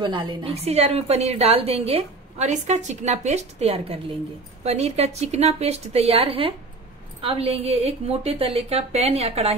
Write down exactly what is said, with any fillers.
बना लेना। Mixie jar में पनीर डाल देंगे और इसका चिकना पेस्ट तैयार कर लेंगे। पनीर का चिकना पेस्ट तैयार है। अब लेंगे एक मोटे तले का पैन या कढ़ाई